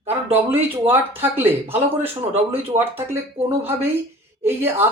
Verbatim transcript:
কারণ WH word থাকলে, ভালো করে শোনো, ডব্লিউএইচ ওয়ার্ড থাকলে কোনোভাবেই এই যে